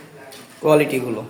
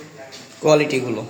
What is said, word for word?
কোয়ালিটিগুলো।